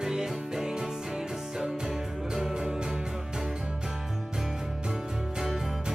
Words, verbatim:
Everything seems so new.